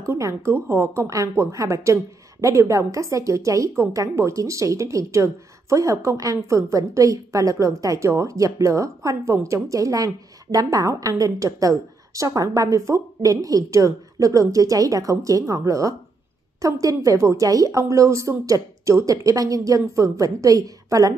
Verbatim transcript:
cứu nạn cứu hộ Công an quận Hai Bà Trưng đã điều động các xe chữa cháy cùng cán bộ chiến sĩ đến hiện trường, phối hợp Công an phường Vĩnh Tuy và lực lượng tại chỗ dập lửa, khoanh vùng chống cháy lan, đảm bảo an ninh trật tự. Sau khoảng ba mươi phút đến hiện trường, lực lượng chữa cháy đã khống chế ngọn lửa. Thông tin về vụ cháy, ông Lưu Xuân Trịch, Chủ tịch Ủy ban Nhân dân phường Vĩnh Tuy và lãnh